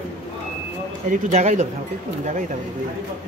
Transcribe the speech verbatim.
একটু জায়গায় লোক একটু জায়গায় থাকবে